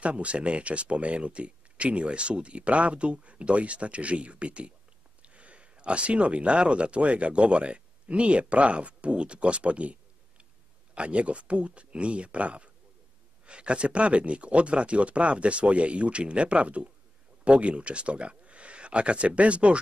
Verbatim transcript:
ništa mu se neće spomenuti, činio je sud i pravdu, doista će živ biti. A sinovi naroda tvojega govore, nije prav put Gospodnji, a njegov put nije prav. Kad se pravednik odvrati od pravde svoje i učini nepravdu, poginuće stoga, a kad se bezbožni